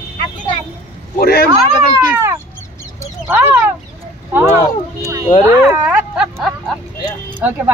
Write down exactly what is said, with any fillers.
अरे अरे ओके।